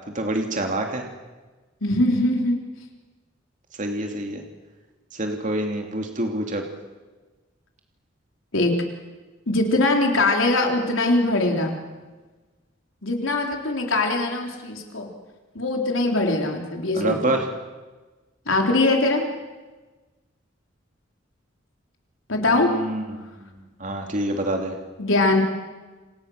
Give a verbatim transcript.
तू तो बड़ी चालाक है। सही है सही है। चल कोई नहीं, पूछ तू पूछ अब। देख, जितना निकालेगा उतना ही बढ़ेगा। जितना मतलब तू निकालेगा ना उस चीज को, वो उतना ही बढ़ेगा, मतलब ये रबर। आखिरी है तेरा, बताऊं? हाँ ठीक है, बता दे। ज्ञान।